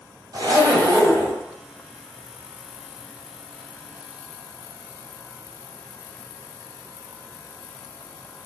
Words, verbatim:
(no speech)